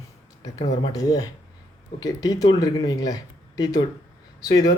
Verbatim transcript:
டக்குன்னு வரமாட்டேங்குது. Okay, tea தூள் இருக்குன்னு வைங்களேன், டீ தூள். ஸோ இது வந்து